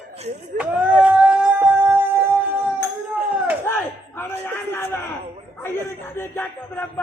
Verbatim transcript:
ஐயருக்கு